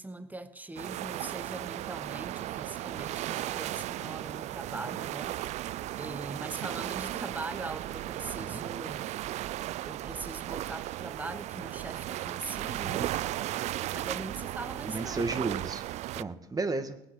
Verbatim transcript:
se manter ativo, seja mentalmente, fisicamente, no trabalho, né? E, mas falando de trabalho, algo que eu preciso, eu preciso voltar para o trabalho, que meu chefe não ensina, né? A gente se fala mais. Nem seu juízo. Pronto, beleza.